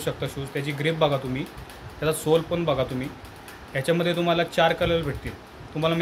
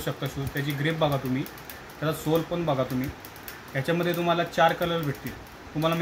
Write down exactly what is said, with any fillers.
शकता शूज। त्याची ग्रिप बघा तुम्ही, त्याचा सोल पण बघा तुम्ही। याच्यामध्ये तुम्हाला चार कलर भेटतील। तुम्हाला